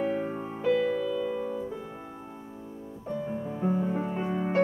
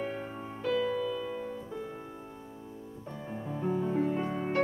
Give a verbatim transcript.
(no speech)